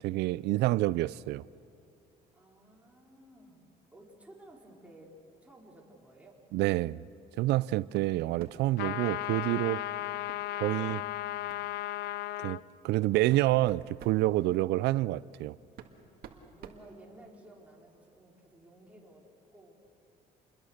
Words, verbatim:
되게 인상적이었어요. 아, 어디 초등학생 때 처음 보셨던 거예요? 네, 초등학생 때 영화를 처음 보고 그 뒤로 거의 이렇게 그래도 매년 이렇게 보려고 노력을 하는 것 같아요. 아, 뭔가 옛날 기억 나면서 조금 계속 용기도 얻고